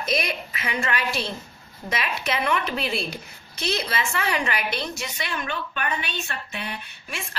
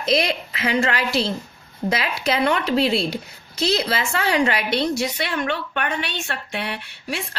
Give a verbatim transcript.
A handwriting that can not be read, कि वैसा handwriting जिसे हम लोग पढ़ नहीं सकते हैं, मीन्स